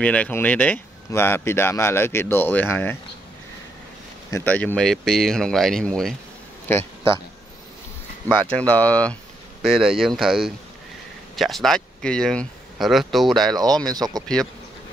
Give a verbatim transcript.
vì này không nên đấy và bị đám là lấy cái độ về hai ấy hiện tại cho mấy pi đồng lại đi muối ok ta bà chẳng đó bây để dương thử chả đách cái dương rất tu đại lỗ men sọc cọp hiệp